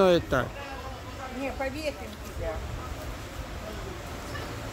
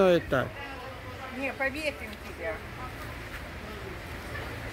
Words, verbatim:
Это. Не, повесим тебя.